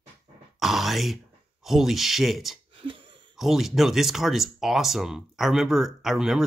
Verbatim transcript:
I, holy shit. Holy, no, this card is awesome. I remember, I remember